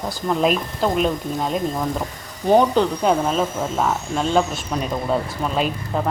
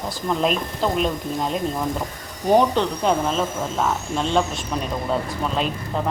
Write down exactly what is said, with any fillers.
சும்மா லைட்டாக உள்ளே விட்டிங்கனாலே நீங்கள் வந்துடும். மோட்டு இருக்குது, அதனால் நல்லா ப்ரெஷ் பண்ணிடக்கூடாது. சும்மா லைட்டாக தான்